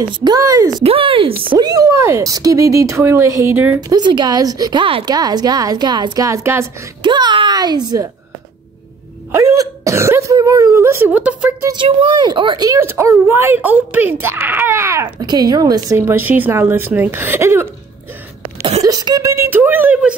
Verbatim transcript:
Guys, guys, what do you want? Skibidi toilet hater. Listen, guys, guys, guys, guys, guys, guys, guys, guys. Are you? That's my Mario. Listen, what the frick did you want? Our ears are wide open. Ah! Okay, you're listening, but she's not listening. Anyway, the Skibidi toilet was.